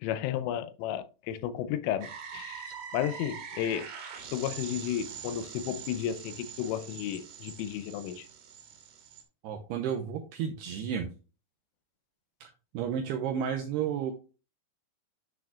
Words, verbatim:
já é uma, uma questão complicada. Mas assim, é, tu gosta de, de, quando você for pedir assim, o que que tu gosta de, de pedir geralmente? Ó, quando eu vou pedir, normalmente eu vou mais no